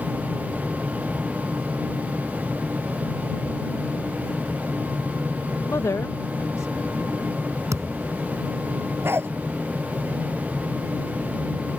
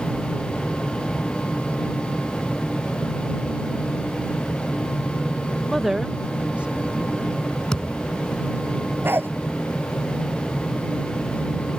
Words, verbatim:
Mother.